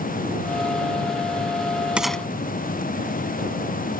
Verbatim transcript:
(no speech)